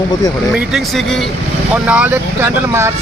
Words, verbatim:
meeting ਸੀਗੀ ਔਰ ਨਾਲ ਇੱਕ ਕੈਂਡਲ ਮਾਰਚ